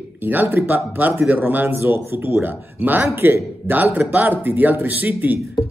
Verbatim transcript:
in altre pa- parti del romanzo Futura, ma anche da altre parti, di altri siti